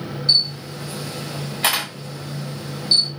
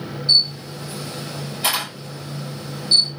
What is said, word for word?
(no speech)